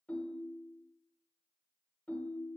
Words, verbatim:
(no speech)